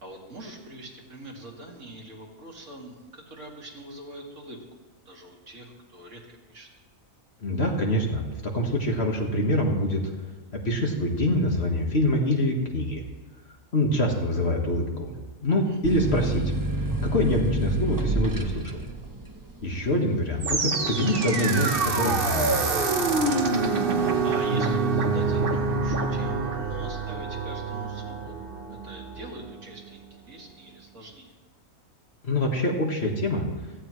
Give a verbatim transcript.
А вот можешь привести пример задания или вопроса, которые обычно вызывают улыбку, даже у тех, кто редко пишет? Да, конечно. В таком случае хорошим примером будет «Опиши свой день» названием фильма или книги. Он часто вызывает улыбку. Ну, или спросить, какое необычное слово ты сегодня услышал? Еще один вариант– это поделиться одной новостью, которая... А если задать одну шутку, но оставить каждому свободу, это делает участие интереснее или сложнее? Ну, вообще, общая тема